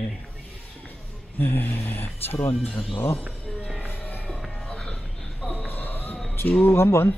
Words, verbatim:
네, 철원 자전거 쭉 한번